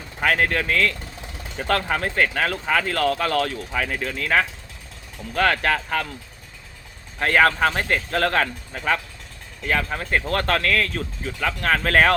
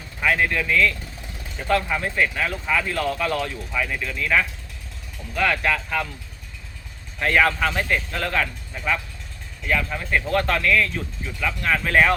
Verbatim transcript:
ภายในเดือนนี้จะต้องทำให้เสร็จนะลูกค้าที่รอก็รออยู่ภายในเดือนนี้นะผมก็จะทำพยายามทำให้เสร็จก็แล้วกันนะครับพยายามทำให้เสร็จเพราะว่าตอนนี้หยุดหยุดรับงานไว้แล้ว